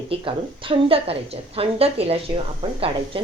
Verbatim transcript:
काढून थंड करायच्या. थंड केल्याशिवाय आपण काढायच्या